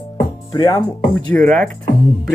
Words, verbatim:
прям у Директ.